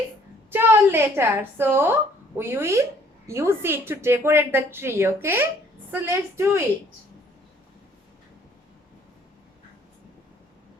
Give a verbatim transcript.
tall letter. So we will use it to decorate the tree. Okay, so let's do it.